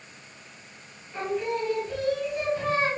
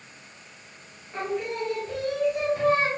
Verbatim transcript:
I'm gonna be surprised.